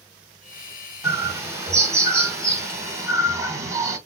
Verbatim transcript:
(no speech)